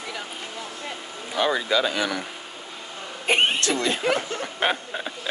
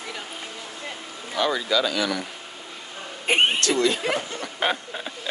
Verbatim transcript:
You don't, you won't fit. I already got an animal. Two of you.